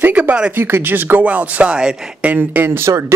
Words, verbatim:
Think about if you could just go outside and, and start